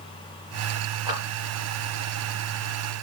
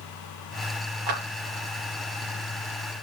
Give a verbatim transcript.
(no speech)